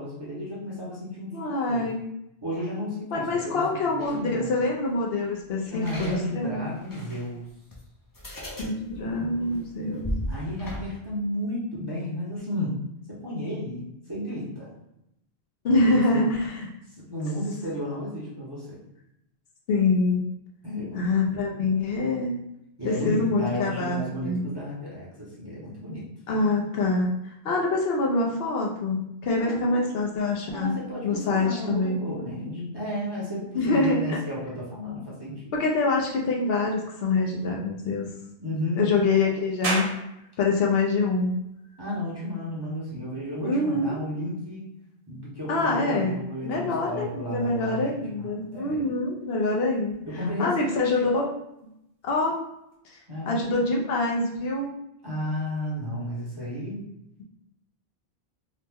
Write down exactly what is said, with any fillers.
Hospedei, eu já começava a sentir um desconforto. Ai. Hoje eu já não sinto Mas, isso, mas qual que é o eu sinto modelo? Você lembra o modelo específico chamava do seu? Dragon Zeus. Dragon Zeus. Aí ele aperta muito bem, mas assim, você põe ele, você grita. Porque assim, o mundo exterior não existe pra você. Sim. É, Ah, pra mim é. e aí Preciso o muito que Dragon eu a acho ele mais bonito que nave. o da HyperX, assim, ele é muito bonito. Ah, tá. Ah, depois você manda uma foto, que aí vai ficar mais fácil de eu Ah, achar você pode no pesquisar site no também. Google, Hand. É, mas se você ver nesse que é o que eu tô falando, faz sentido. Porque eu acho que tem vários que são Red Dragons. Deus. Eu Uhum. joguei aqui já. Apareceu mais de um. Ah, não, eu te mando, mando assim. Eu vejo, eu vou te mandar Uhum. o link do que eu Ah, comprei no, é. no jogo Melhor histórico lá ainda, da melhor Dragon, eu te ainda. mando. É, Uhum, melhor ainda. eu comprei Ah, amigo, você recentemente. ajudou? Ó, É. ajudou demais, viu? Ah, não, mas isso aí